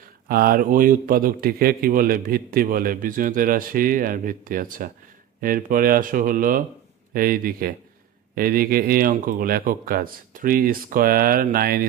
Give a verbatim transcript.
আর ওই উৎপাদকটিকে কি বলে? ভিত্তি বলে। বীজগণিতের রাশি আর ভিত্তি। আচ্ছা, এরপরে আসো হলো এই দিকে, এইদিকে এই অঙ্কগুলো একক কাজ। Three square nine